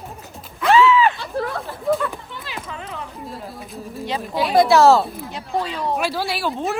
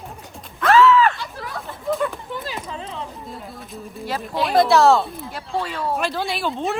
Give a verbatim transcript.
예뻐요. 예뻐요. 아니 너네 이거 모르